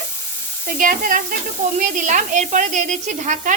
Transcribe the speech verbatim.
তো গ্যাসের আঁচটা একটু কমিয়ে দিলাম। এরপরে দিয়ে দিচ্ছি ঢাকা